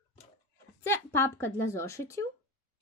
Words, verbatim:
Це папка для зошитів.